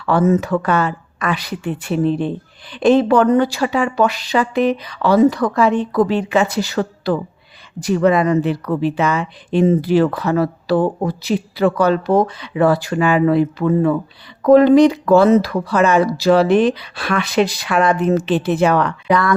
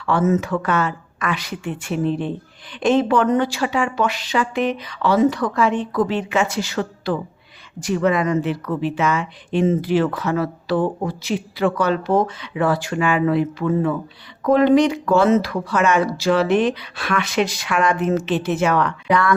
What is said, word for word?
অন্ধকার আসিতেছে নীড়ে। এই বর্ণছটার পশ্চাতে অন্ধকারই কবির কাছে সত্য। জীবনানন্দের কবিতা ইন্দ্রিয় ঘনত্ব ও চিত্রকল্প রচনার নৈপুণ্য। কলমির গন্ধ ভরা জলে হাঁসের সারাদিন কেটে যাওয়া,